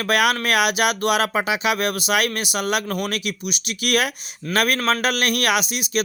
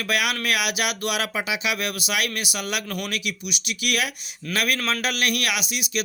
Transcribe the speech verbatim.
बयान में आजाद द्वारा पटाखा व्यवसाय में संलग्न होने की पुष्टि की है। नवीन मंडल ने ही आशीष के